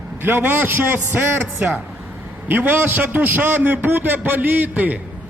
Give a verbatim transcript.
для вашого серця, і ваша душа не буде боліти